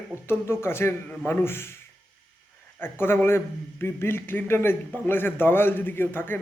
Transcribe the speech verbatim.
অত্যন্ত কাছের মানুষ। এক কথা বলে বিল ক্লিন্টনের বাংলাদেশের দালাল যদি কেউ থাকেন